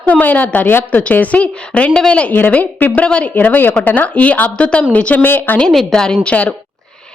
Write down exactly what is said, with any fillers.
మైన దర్యాప్తు చేసి రెండు వేల ఇరవై ఫిబ్రవరి ఇరవై ఒకటిన ఈ అద్భుతం నిజమే అని నిర్ధారించారు.